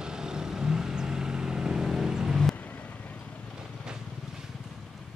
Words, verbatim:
(no speech)